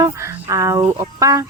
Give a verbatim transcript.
ଆଉ ଅପା